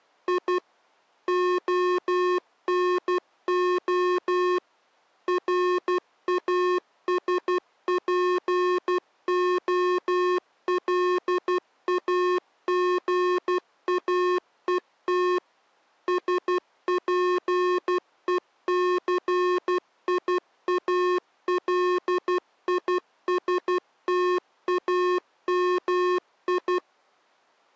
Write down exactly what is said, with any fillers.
(no speech)